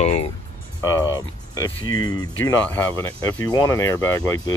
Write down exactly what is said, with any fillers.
So um, if you do not have an, if you want an airbag like this,